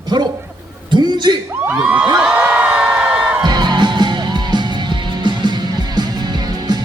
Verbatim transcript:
바로 둥지.